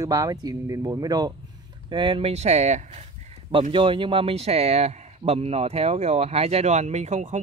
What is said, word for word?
từ ba mươi chín đến bốn mươi độ. Nên mình sẽ bấm rồi, nhưng mà mình sẽ bấm nó theo kiểu hai giai đoạn, mình không không